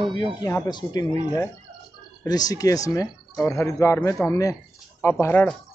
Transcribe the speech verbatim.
मूवियों की यहाँ पे शूटिंग हुई है ऋषिकेश में और हरिद्वार में। तो हमने अपहरण